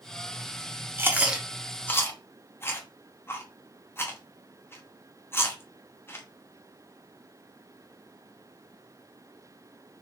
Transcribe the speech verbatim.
(no speech)